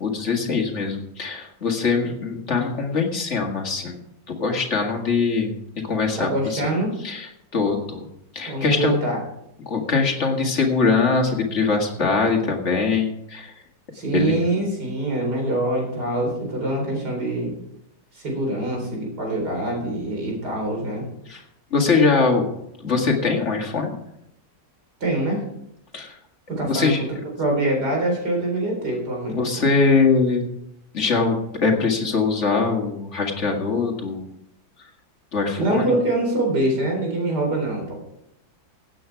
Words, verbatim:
O dezesseis mesmo. Você me- tá me convencendo, assim. Tô gostando de, de Tá conversar com você. gostando? Tô, tô. Vamos Questão, voltar. questão de segurança, de privacidade também. Ele, Sim, sim, é melhor e tal. Tem toda uma questão de segurança, de qualidade e, e tal, né? você já, você tem um iPhone? Tenho, né? Tu tá Você, falando com tanta propriedade, acho que eu deveria ter, pelo menos. você já é, precisou usar o rastreador do, do Não iPhone? porque eu não sou besta, né? Ninguém me rouba, não, pô.